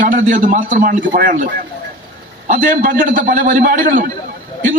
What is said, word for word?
കാണരുത് എന്ന് മാത്രമാണ് എനിക്ക് പറയാനുള്ളത്. അദ്ദേഹം പങ്കെടുത്ത പല പരിപാടികളിലും